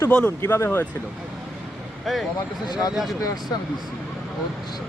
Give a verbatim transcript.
একটু বলুন কিভাবে হয়েছিল? আমার কাছে সাহায্য দিতে আসছে, আমি দিচ্ছি।